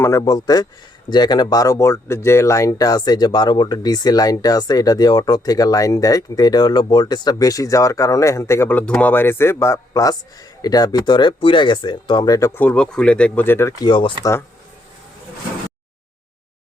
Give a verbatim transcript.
মানে বলতে যে এখানে বারো ভোল্ট যে লাইনটা আছে, যে বারো ভোল্টের ডিসি লাইনটা আছে, এটা দিয়ে অটো থেকে লাইন দেয়, কিন্তু এটা হলো ভোল্টেজটা বেশি যাওয়ার কারণে এখান থেকে বলে ধোঁয়া বাইরেছে বা প্লাস এটা ভিতরে পুড়ে গেছে। তো আমরা এটা খুলবো, খুলে দেখবো যে এটার কি অবস্থা।